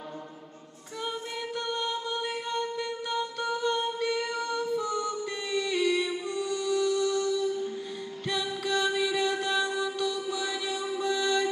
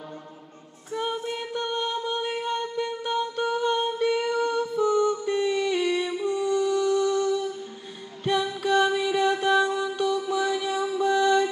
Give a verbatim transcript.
Kami telah melihat bintang Tuhan di ufuk timur, dan kami datang untuk menyembah